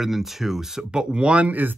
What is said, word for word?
than two, so, but one is